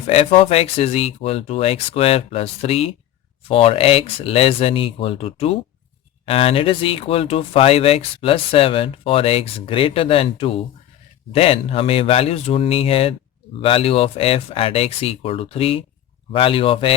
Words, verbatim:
if f of x is equal to x square plus three for x less than equal to two, and it is equal to five x plus seven for x greater than two, then हमें values ढूंढनी है, value of f at x equal to three, value of